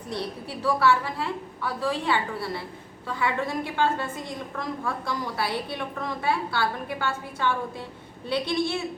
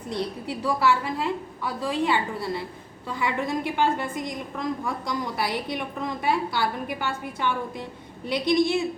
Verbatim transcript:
इसलिए क्योंकि दो कार्बन है और दो ही हाइड्रोजन है, तो हाइड्रोजन के पास वैसे ही इलेक्ट्रॉन बहुत कम होता है, एक इलेक्ट्रॉन होता है, कार्बन के पास भी चार होते हैं, लेकिन ये